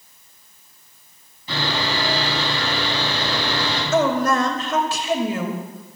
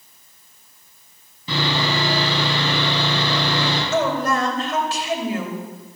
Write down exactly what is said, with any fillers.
Oh, Lan, how can you?